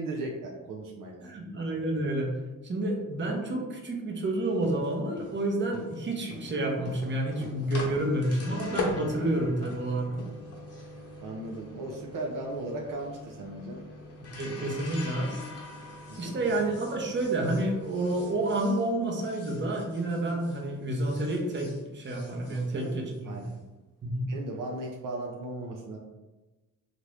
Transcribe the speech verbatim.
Edecekler konuşmayla. Aynen öyle. Şimdi ben çok küçük bir çocuğum o zamanlar. O yüzden hiç şey yapmamışım yani hiç gö görünmemiştim ama tabii hatırlıyorum tabii o anı. Anladım. O süper bir anı olarak kalmıştır sende canım. Kesinlikle. İşte yani ama şöyle hani o, o an olmasaydı da yine ben hani Vizyontele'yi tek şey yaparım yani tek geçip. Aynen. Benim de One Night bağlantım olmamasına